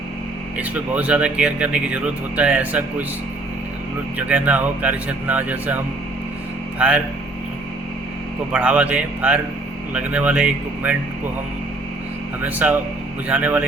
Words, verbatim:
इस पर बहुत ज़्यादा केयर करने की ज़रूरत होता है। ऐसा कोई जगह ना हो, कार्यक्षेत्र ना हो जैसे हम फायर को बढ़ावा दें, फायर लगने वाले इक्विपमेंट को हम हमेशा बुझाने वाले